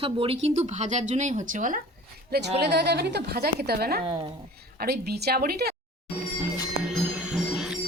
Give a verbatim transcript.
সব বড়ি কিন্তু ভাজার জন্যই হচ্ছে বলা, ঝোলে দেওয়া যাবে না, তো ভাজা খেতে হবে না। আর ওই বিচা বড়িটা